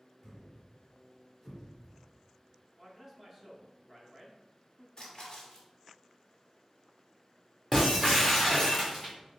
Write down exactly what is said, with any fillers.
that's my silver, right, right?